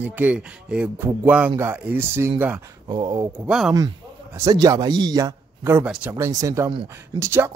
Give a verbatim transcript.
nyike kugwanga erisinga okuba abasajja abayiya nga Robert Kyagulanyi Ssentamu nti